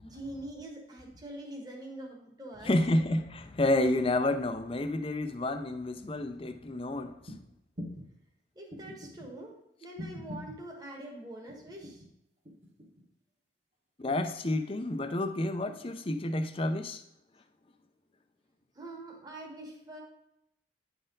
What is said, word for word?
Genie is actually listening uh, to us. Hey, you never know. Maybe there is one invisible taking notes. If that's true, then I want to add a bonus wish. That's cheating, but okay, what's your secret extra wish? Uh, I wish for